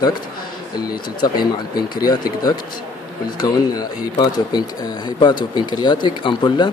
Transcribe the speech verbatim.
دكت اللي تلتقي مع البنكرياتيك دكت واللي تكون هيباتو بنك هيباتو بنكرياتيك أمبولا